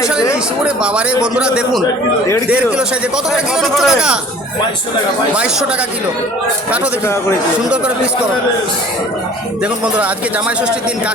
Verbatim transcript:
বিষ্ণুপুরে বাবারে বন্ধুরা দেখুন দেড় কিলো সাইজে কত করে কিলো দিচ্ছ টাকা? বাইশশো টাকা কিলো। কাটো দেখুন সুন্দর করে পিস করো। দেখুন বন্ধুরা আজকে জামাই ষষ্ঠীর দিন